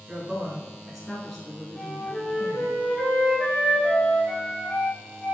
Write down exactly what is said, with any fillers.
Rehoboam established the Reubenite tribe.